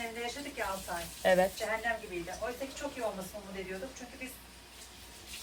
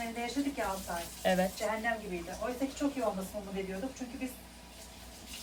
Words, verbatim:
Evde yaşadık ya altı ay. Evet. Cehennem gibiydi. Oysa ki çok iyi olmasını umut ediyorduk. Çünkü biz